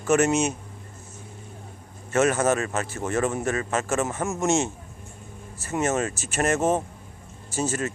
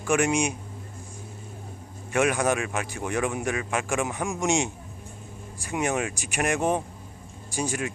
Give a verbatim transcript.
발걸음이 별 하나를 밝히고 여러분들 발걸음 한 분이 생명을 지켜내고 진실을